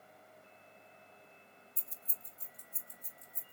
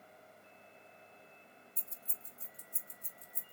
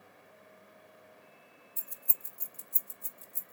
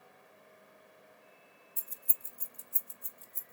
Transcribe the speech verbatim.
(no speech)